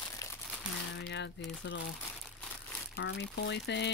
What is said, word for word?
And we got these little army pulley things.